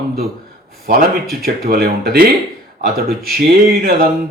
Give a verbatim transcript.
ఫలమిచ్చు చెట్టు వలె ఉంటది. అతడు చేయనదంతా